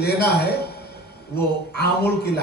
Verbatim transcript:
देना है वो आमूल की